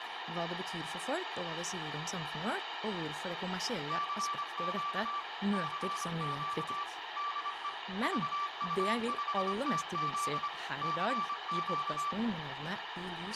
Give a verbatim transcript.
hva det betyr for folk, og hva det sier om samfunnet vårt, og hvorfor det kommersielle aspektet ved dette møter så mye kritikk. Men det jeg vil aller mest til bunns i her i dag, i podcasten med navnet I lys